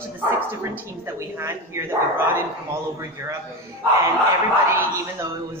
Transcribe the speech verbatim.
to the six different teams that we had here that we brought in from all over Europe, and everybody, even though it was